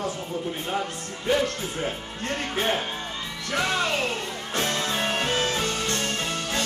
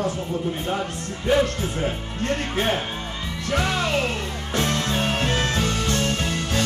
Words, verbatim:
Próxima oportunidade, se Deus quiser. E Ele quer. Tchau!